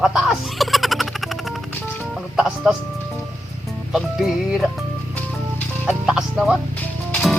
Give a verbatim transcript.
Pataas! Ang taas-taas. Pambihira. Ang taas naman.